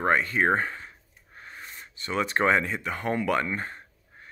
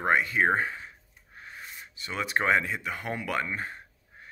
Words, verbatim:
right here. So let's go ahead and hit the home button.